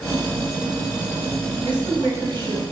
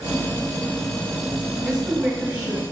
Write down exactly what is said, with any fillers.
Just a quicker shoot.